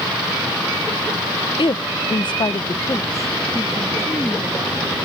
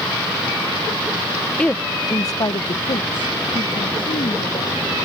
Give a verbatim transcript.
if, in spite of the critics, people